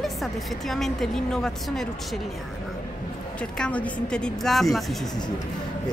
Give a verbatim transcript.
Qual è stata effettivamente l'innovazione ruccelliana? Cercando di sintetizzarla. Sì, sì, sì, sì, sì.